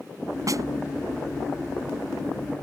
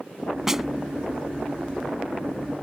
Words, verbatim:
(no speech)